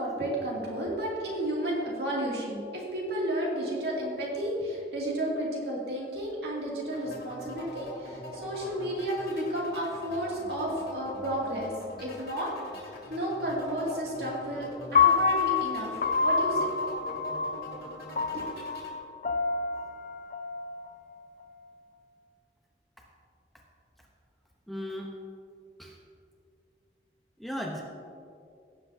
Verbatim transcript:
corporate control, but in human evolution. If people learn digital empathy, digital critical thinking, and digital responsibility, social media will become a force of uh, progress. If not, no control system will ever be enough. What do you say? Mm, yeah,